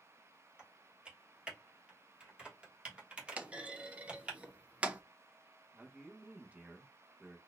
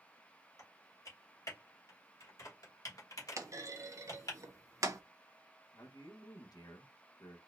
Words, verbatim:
Have you and Derek, Derek